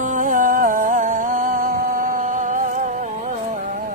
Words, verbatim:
(no speech)